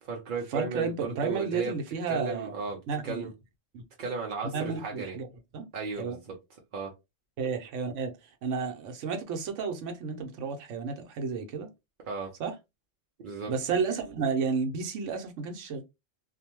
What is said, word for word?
فار كراي فار كراي برايمال برضو، برايمال اللي ديت هي اللي فيها بتتكلم اه نقل، بتتكلم بتتكلم على العصر نمل الحجري. وحاجات، صح؟ ايوه ايوه. بالظبط اه. آه، حيوانات. انا سمعت قصتها وسمعت ان انت بتروض حيوانات او حاجه زي كده، اه صح؟ بس بالظبط. انا للاسف، انا يعني البي سي للاسف ما كانش شغال